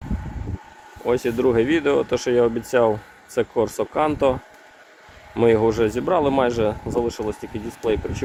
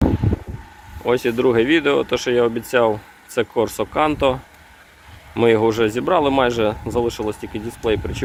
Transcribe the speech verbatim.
Ось і друге відео, те, що я обіцяв, це Corso Canto. Ми його вже зібрали майже, залишилось тільки дисплей причепити.